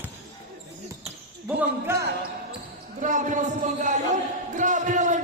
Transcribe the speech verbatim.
Bumangga! Grabe naman sa bangga yun! Grabe naman!